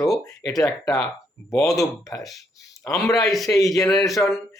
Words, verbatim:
এটা একটা বদ অভ্যাস। আমরাই সেই জেনারেশন